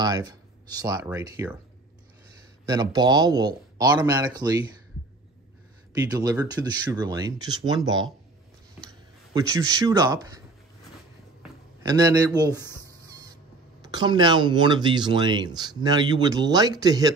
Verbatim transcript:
five slot right here. Then a ball will automatically be delivered to the shooter lane, just one ball, which you shoot up, and then it will come down one of these lanes. Now you would like to hit